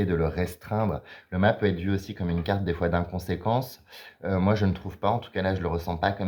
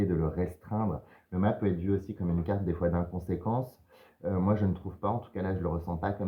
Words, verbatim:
de le restreindre. Le mât peut être vu aussi comme une carte des fois d'inconséquence. Euh, moi, je ne trouve pas, en tout cas là, je le ressens pas comme